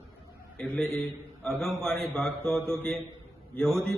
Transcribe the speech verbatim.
એટલે એ અગમ પાણી ભાગતો હતો કે યહૂદી